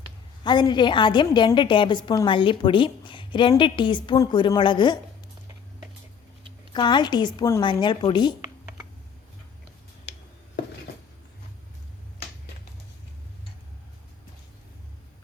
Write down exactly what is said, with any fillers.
അതിന് ആദ്യം രണ്ട് ടേബിൾ സ്പൂൺ മല്ലിപ്പൊടി, രണ്ട് ടീസ്പൂൺ കുരുമുളക്, കാൽ ടീസ്പൂൺ മഞ്ഞൾപ്പൊടി,